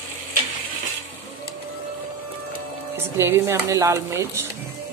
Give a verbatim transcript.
इस ग्रेवी में हमने लाल मिर्च,